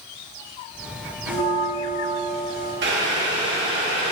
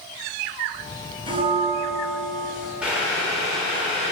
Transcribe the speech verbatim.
(no speech)